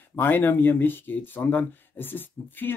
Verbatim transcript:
meiner, mir, mich geht, sondern es ist viel